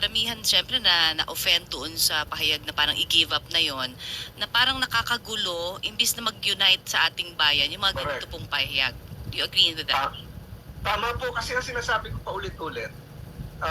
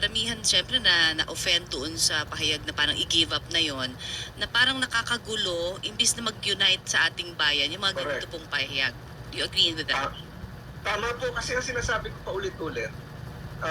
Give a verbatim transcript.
Karamihan syempre na na-offend doon sa pahayag na parang i-give up na yon, na parang nakakagulo imbis na mag-unite sa ating bayan yung mga ganito pong pahayag. Do you agree with that? Uh, tama po kasi ang sinasabi ko pa ulit-ulit.